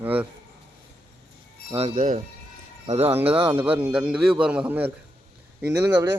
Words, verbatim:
ஆகுது அதான் அங்கே தான் அந்த பாரு இந்த வியூ பாருமா செம்மையாக இருக்குது. இங்கே நில்லுங்க அப்படியே.